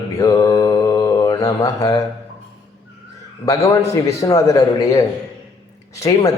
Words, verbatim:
குருபியோ நமஹ. பகவான் ஸ்ரீ விஸ்வநாதர் அருளிய ஸ்ரீமத்